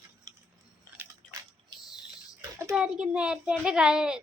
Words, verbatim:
അതായിരിക്കും നേരത്തെ എൻ്റെ